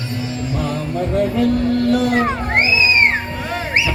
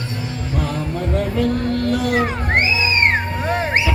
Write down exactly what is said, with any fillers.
మామరవెల్ల